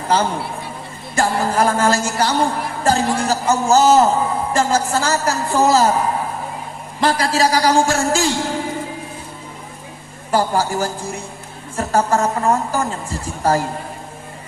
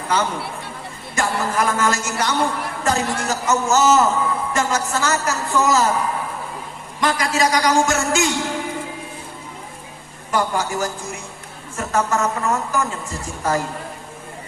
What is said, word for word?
kamu dan menghalang-halangi kamu dari mengingat Allah dan melaksanakan sholat. Maka tidakkah kamu berhenti? Bapak Dewan Juri serta para penonton yang saya cintai,